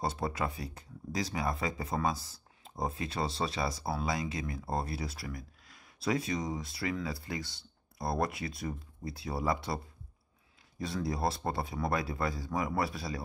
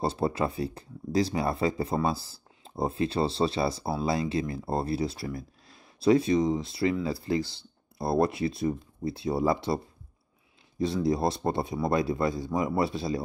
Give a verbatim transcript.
hotspot traffic. This may affect performance of features such as online gaming or video streaming. So if you stream Netflix or watch YouTube with your laptop using the hotspot of your mobile devices, more, more especially